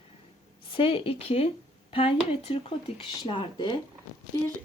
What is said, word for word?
S iki penye ve triko dikişlerde bir